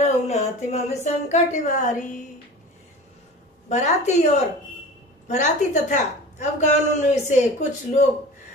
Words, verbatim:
नाथ मम संकट वारी। बाराती और बाराती तथा अफगानों में से कुछ लोग